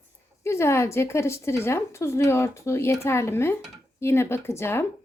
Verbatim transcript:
Güzelce karıştıracağım. Tuzlu yoğurtu yeterli mi? Yine bakacağım.